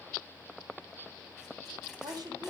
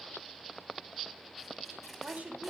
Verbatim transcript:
Why should we